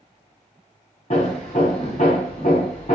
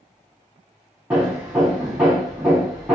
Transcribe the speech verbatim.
(no speech)